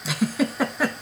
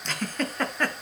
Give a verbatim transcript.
(no speech)